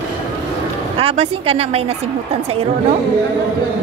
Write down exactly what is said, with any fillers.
Ah, basing ka na may nasimhutan sa iro, no?